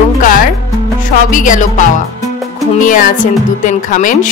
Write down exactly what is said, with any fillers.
অহংকার সবই গেল পাওয়া। ঘুমিয়ে আছেন তুতেন খামেন